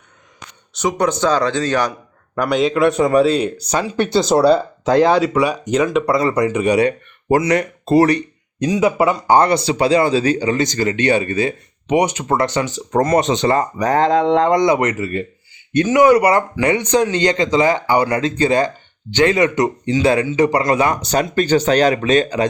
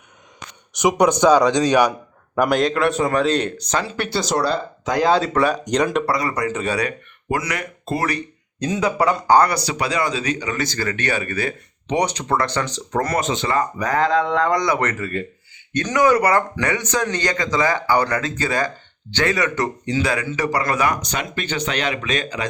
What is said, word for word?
Super star Rajinikanth நம்ம ஏற்கனவே சொன்ன மாதிரி சன் பிக்சர்ஸோட தயாரிப்பில் இரண்டு படங்கள் பண்ணிகிட்டு இருக்காரு. ஒன்று கூலி. இந்த படம் ஆகஸ்ட் பதினாலாம் தேதி ரிலீஸுக்கு ரெடியாக இருக்குது. போஸ்ட் ப்ரொடக்ஷன்ஸ் ப்ரொமோஷன்ஸ்லாம் வேறு லெவலில் போயிட்டுருக்கு. இன்னொரு படம் நெல்சன் இயக்கத்தில் அவர் நடிக்கிற ஜெயிலர் டூ. இந்த ரெண்டு படங்கள் தான் சன் பிக்சர்ஸ் தயாரிப்பிலே